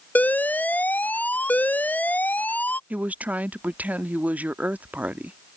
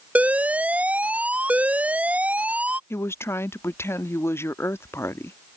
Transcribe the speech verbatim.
He was trying to pretend he was your Earth party.